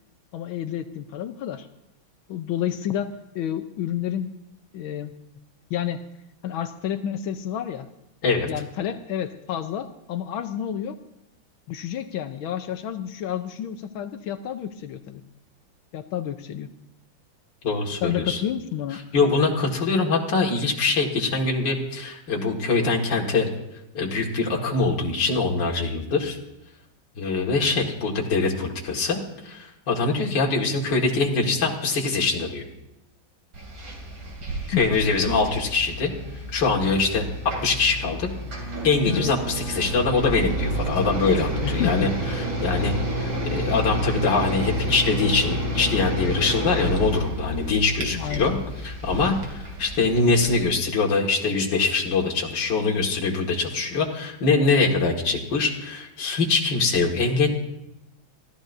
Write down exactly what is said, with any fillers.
Ama elde ettiğim para bu kadar. Dolayısıyla e, ürünlerin e, yani hani arz talep meselesi var ya. Evet. Yani talep evet fazla ama arz ne oluyor? Düşecek yani. Yavaş yavaş arz düşüyor. Arz düşünce bu sefer de fiyatlar da yükseliyor tabii. Fiyatlar da yükseliyor. Doğru söylüyorsun. Sen de katılıyor musun bana? Yo, buna katılıyorum. Hatta ilginç bir şey. Geçen gün bir e, bu köyden kente e, büyük bir akım olduğu için onlarca yıldır e, ve şey burada bir devlet politikası. Adam diyor ki ya diyor bizim köydeki en gençsi altmış sekiz yaşında diyor. Köyümüzde bizim altı yüz kişiydi. Şu an diyor işte altmış kişi kaldık. En gencimiz altmış sekiz yaşında adam, o da benim diyor falan. Adam böyle anlatıyor. Yani yani e, adam tabii daha hani hep işlediği için işleyen diye bir ışıllar yani o durumda hani dinç gözüküyor. Ama işte ninesini gösteriyor. O da işte yüz beş yaşında, o da çalışıyor. Onu gösteriyor, burada çalışıyor. Ne nereye kadar gidecek bu iş? Hiç kimse yok. En genç